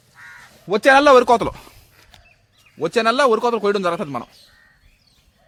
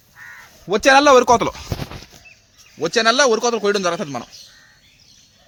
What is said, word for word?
వచ్చే నెలలో వరి కోతలు వచ్చే నెలలో వరి కోతలు కోయడం జరుగుతుంది మనం.